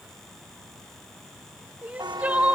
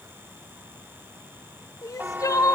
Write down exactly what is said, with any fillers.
(no speech)